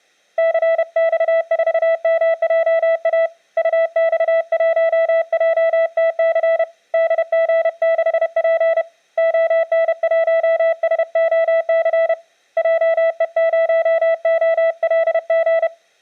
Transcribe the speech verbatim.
(no speech)